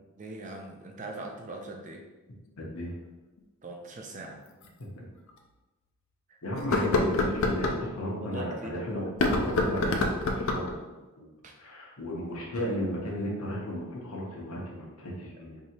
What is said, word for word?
ليه يا عم؟ انت عارف قعدت في القطر قد ايه؟ قد ايه؟ تلتاشر ساعة. يا عم لا كتير احنا ومشتاق للمكان اللي انت رايحه، المفروض خلاص الوقت ما بتحسش بيه.